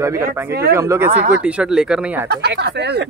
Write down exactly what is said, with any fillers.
भी कर पाएंगे क्योंकि हम लोग ऐसी कोई टी शर्ट लेकर नहीं आते।